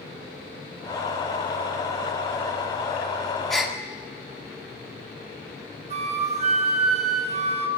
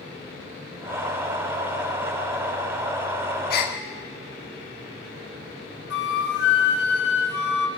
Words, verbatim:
(no speech)